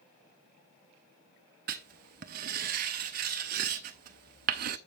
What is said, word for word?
(no speech)